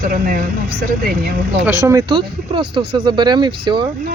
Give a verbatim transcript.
сторони, ну, всередині. А що ми тут просто все заберемо і все?